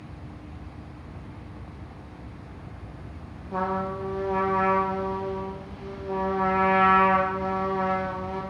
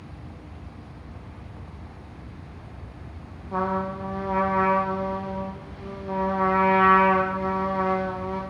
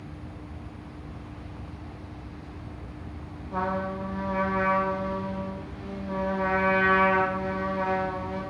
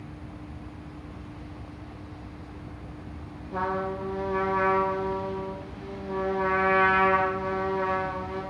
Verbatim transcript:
(no speech)